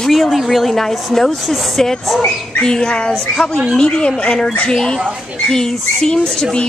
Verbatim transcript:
Really, really nice. Knows his sit. He has probably medium energy. He seems to be